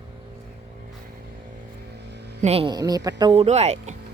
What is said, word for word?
นี่มีประตูด้วย